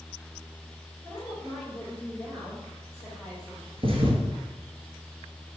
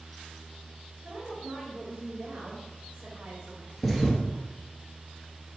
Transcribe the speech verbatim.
"Not what we do now," said Hyacinth.